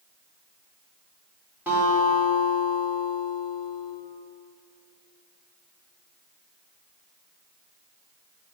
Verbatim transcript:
(no speech)